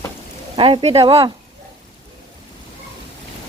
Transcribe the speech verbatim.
ไอ้ปิดเอาบ่